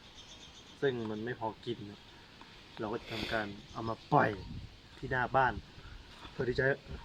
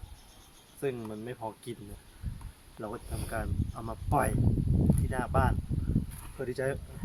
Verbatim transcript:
ซึ่งมันไม่พอกินเราก็จะทำการเอามาปล่อยที่หน้าบ้านเพื่อที่จะ